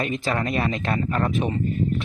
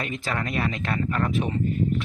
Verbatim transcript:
วิจารณญาณในการรับชม